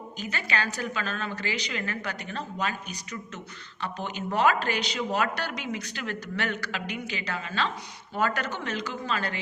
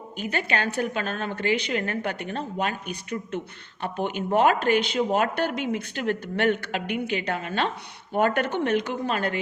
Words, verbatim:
இதை கேன்சல் பண்ணணும். நமக்கு ரேஷியோ என்னன்னு பார்த்தீங்கன்னா ஒன் இஸ் டு டூ. அப்போது in what ratio water B mixed with milk அப்படின்னு கேட்டாங்கன்னா வாட்டருக்கும் மில்க்குக்குமான